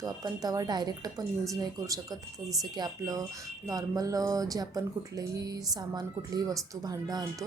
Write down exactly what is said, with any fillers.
तो आपण तवा डायरेक्ट पण यूज नाही करू शकत. तर जसं की आपलं नॉर्मल जे आपण कुठलेही सामान कुठलीही वस्तू भांडं आणतो